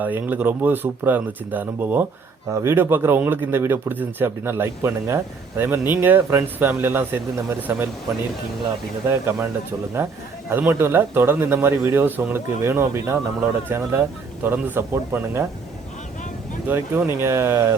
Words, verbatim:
எங்களுக்கு ரொம்பவே சூப்பராக இருந்துச்சு இந்த அனுபவம். வீடியோ பார்க்குற உங்களுக்கு இந்த வீடியோ பிடிச்சிருந்துச்சு அப்படின்னா லைக் பண்ணுங்கள். அதே மாதிரி நீங்கள் ஃப்ரெண்ட்ஸ் ஃபேமிலியெல்லாம் சேர்ந்து இந்த மாதிரி சமையல் பண்ணியிருக்கீங்களா அப்படிங்கிறத கமெண்டில் சொல்லுங்கள். அது மட்டும் இல்லை, தொடர்ந்து இந்த மாதிரி வீடியோஸ் உங்களுக்கு வேணும் அப்படின்னா நம்மளோட சேனலை தொடர்ந்து சப்போர்ட் பண்ணுங்கள். இது வரைக்கும் நீங்கள்